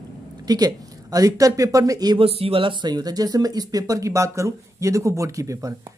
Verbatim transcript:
ठीक है। अधिकतर पेपर में ए व सी वाला सही होता है। जैसे मैं इस पेपर की बात करूं, ये देखो बोर्ड की पेपर,